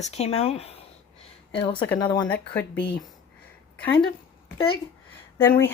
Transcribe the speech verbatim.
This came out, and it looks like another one that could be kind of big. Then we